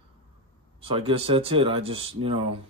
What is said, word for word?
So I guess that's it. I just, you know,